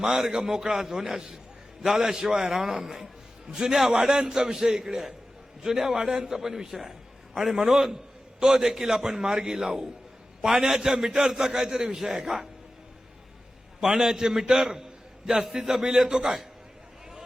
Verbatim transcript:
मार्ग मोकळा होण्यास झाल्याशिवाय राहणार नाही. जुन्या वाड्यांचा विषय इकडे आहे, जुन्या वाड्यांचा पण विषय आहे आणि म्हणून तो देखील आपण मार्गी लावू. पाण्याच्या मीटरचा काहीतरी विषय आहे का? पाण्याचे मीटर जास्तीचा बिल येतो काय?